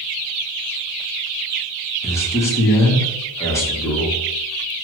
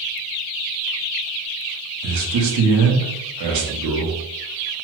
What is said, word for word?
Is this the end? asked the girl.